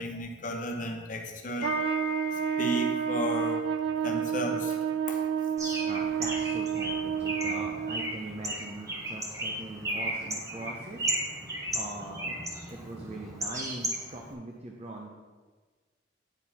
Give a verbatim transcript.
technicolor and texture speak for themselves. Uh, that's so beautiful. Uh, I can imagine just getting lost in the process. Uh, it was really nice talking with you, Ron.